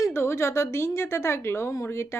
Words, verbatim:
কিন্তু যত দিন যেতে থাকলো মুরগিটা